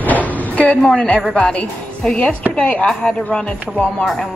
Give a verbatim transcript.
Good morning, everybody. So yesterday I had to run into Walmart and